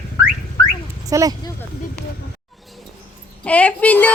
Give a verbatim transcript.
चले ए पिल्लू